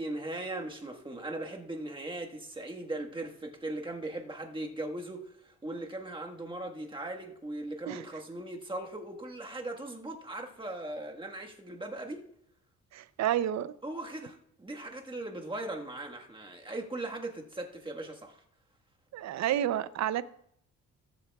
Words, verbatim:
نهاية مش مفهومة. انا بحب النهايات السعيدة البيرفكت، اللي كان بيحب حد يتجوزه، واللي كان عنده مرض يتعالج، واللي كانوا متخاصمين يتصالحوا، وكل حاجة تظبط. عارفة اللي انا عايش في جلباب ابي؟ ايوه. هو كده، دي الحاجات اللي بتفايرل معانا احنا، اي كل حاجة تتستف يا باشا، صح؟ ايوه على